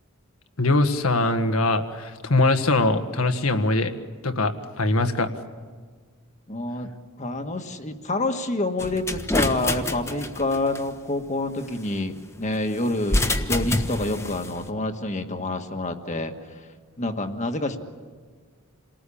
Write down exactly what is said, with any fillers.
りょうさんが友達との楽しい思い出とかありますか？うん、楽しい、楽しい思い出って言ったら、やっぱアメリカの高校の時にね、夜、土日とかよくあの友達の家に泊まらせてもらって、なんかなぜか